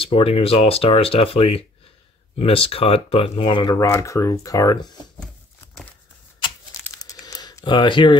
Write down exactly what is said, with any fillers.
Sporting News All-Stars, definitely miscut, but wanted a Rod Crew card. Uh, here we